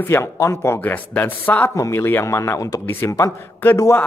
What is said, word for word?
yang on progress, dan saat memilih yang mana untuk disimpan, kedua